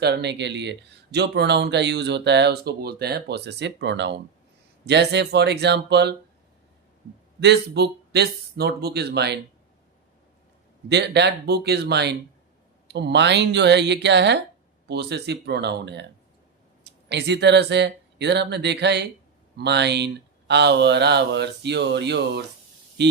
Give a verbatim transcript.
करने के लिए जो प्रोनाउन का यूज होता है उसको बोलते हैं पोसेसिव प्रोनाउन। जैसे for example this book, this notebook is mine, that book is mine. तो माइन जो है ये क्या है, पोसेसिव प्रोनाउन है। इसी तरह से इधर आपने देखा है mine, our, hours, your, yours,